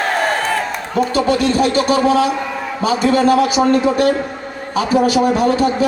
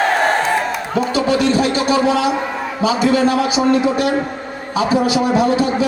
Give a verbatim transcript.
বক্তব্য দীর্ঘায়িত করব না, মাগরিবের নামাজ সন্নিকটে। আপনারা সবাই ভালো থাকবেন।